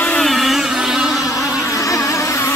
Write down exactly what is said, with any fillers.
(no speech)